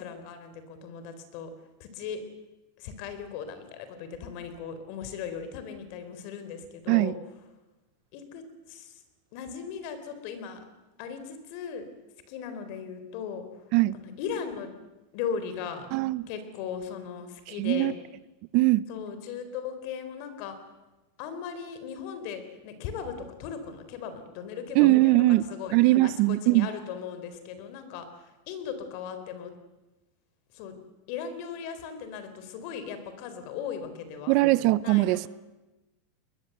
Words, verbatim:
プランがあるんで、こう友達とプチ世界旅行だみたいなこと言ってたまにこう面白いより食べに行ったりもするんですけど、はい、いくつ馴染みがちょっと今ありつつ好きなので言うと、はい、あのイランの料理が結構その好きで、うん、そう中東系もなんかあんまり日本で、ね、ケバブとかトルコのケバブ、ドネルケバブみたいなのがすごい、うんうん、あちこちにあると思うんですけど、なんかインドとかはあってもそうイラン料理屋さんってなるとすごいやっぱ数が多いわけでは取られちゃうかもです。